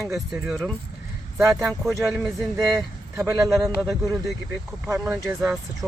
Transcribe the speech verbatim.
gösteriyorum. Zaten Kocaeli'mizin de tabelalarında da görüldüğü gibi koparmanın cezası çok